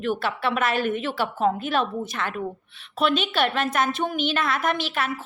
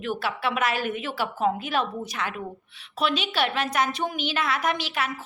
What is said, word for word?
อยู่กับกำไรหรืออยู่กับของที่เราบูชาดูคนที่เกิดวันจันทร์ช่วงนี้นะคะถ้ามีการ